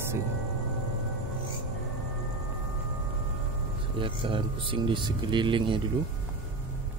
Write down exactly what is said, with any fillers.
So, saya akan pusing di sekelilingnya dulu.